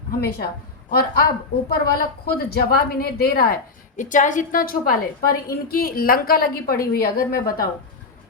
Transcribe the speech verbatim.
हमेशा, और अब ऊपर वाला खुद जवाब इन्हें दे रहा है, चाहे जितना छुपा ले, पर इनकी लंका लगी पड़ी हुई है। अगर मैं बताऊं